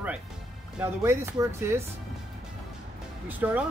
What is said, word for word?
All right, now the way this works is we start off